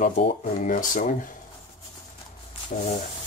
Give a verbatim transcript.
I bought and now selling. Uh,